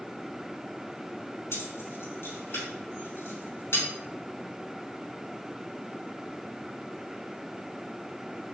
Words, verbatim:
(no speech)